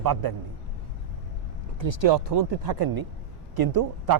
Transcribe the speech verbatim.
বাদ দেননি। ক্রিস্টি অর্থমন্ত্রী থাকেননি, কিন্তু তার